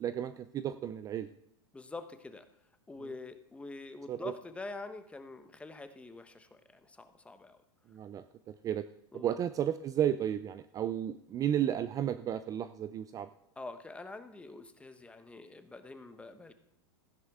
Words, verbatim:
لا كمان كان في ضغط من العيله. بالظبط كده. و... و... والضغط ده يعني كان مخلي حياتي وحشه شويه، يعني صعبه صعبه قوي. آه لأ كتر خيرك. طب وقتها اتصرّفت إزاي طيب يعني، أو مين اللي ألهمك بقى في اللحظة دي وساعدك؟ اه كان انا عندي استاذ يعني ب- دايما ب-